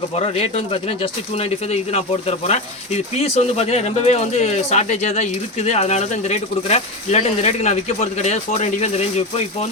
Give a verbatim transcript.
போகிறோம். ரேட் வந்து பார்த்தீங்கன்னா ஜஸ்ட் டூ நைன்ட்டி ஃபைவ் இது நான் போட்டு தர போகிறேன். இது பீஸ் வந்து பார்த்தீங்கன்னா ரொம்பவே வந்து ஷார்ட்டேஜாக தான் இருக்குது. அதனால தான் இந்த ரேட்டு கொடுக்குறேன். இல்லாட்டி இந்த ரேட்டுக்கு நான் விற்க போகிறது கிடையாது. ஃபோர் நைன்ட்டி ஃபைவ் இந்த ரேஞ்ச் வைப்போம். இப்போ வந்து